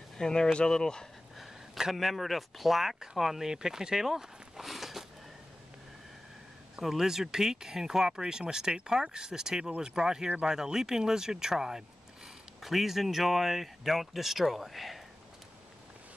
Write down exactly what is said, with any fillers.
And there is a little commemorative plaque on the picnic table. So Lizard Peak, in cooperation with State Parks, this table was brought here by the Leaping Lizard Tribe. Please enjoy, don't destroy.